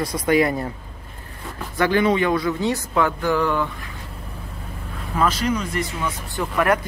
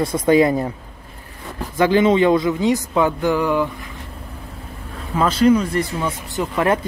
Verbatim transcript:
состояние. Заглянул я уже вниз под э, машину. Здесь у нас все в порядке.